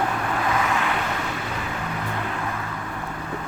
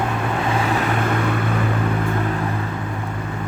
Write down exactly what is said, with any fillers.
(no speech)